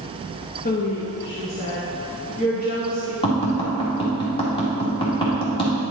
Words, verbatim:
Food, she said. Your jealousy.